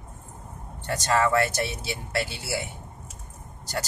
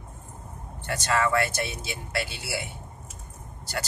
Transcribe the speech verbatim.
ช้าๆไว้ใจเย็นๆไปเรื่อยๆช้า